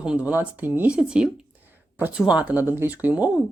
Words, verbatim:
дванадцяти місяців працювати над англійською мовою